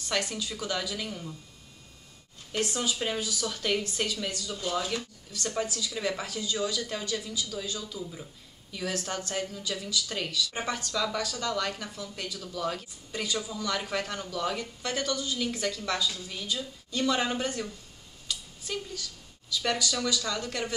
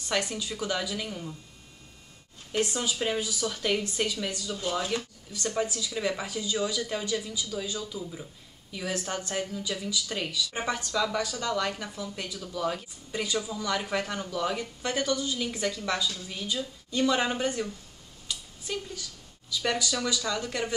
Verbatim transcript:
sai sem dificuldade nenhuma. Esses são os prêmios do sorteio de seis meses do blog. Você pode se inscrever a partir de hoje até o dia vinte e dois de outubro. E o resultado sai no dia vinte e três. Para participar, basta dar like na fanpage do blog, preencher o formulário que vai estar no blog, vai ter todos os links aqui embaixo do vídeo, e morar no Brasil. Simples. Espero que vocês tenham gostado. Quero ver